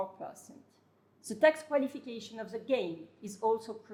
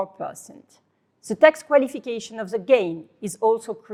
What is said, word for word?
percent. The tax qualification of the gain is also crucial.